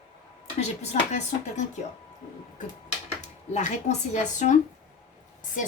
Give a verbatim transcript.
J'ai plus l'impression de quelqu'un qui... que la réconciliation, c'est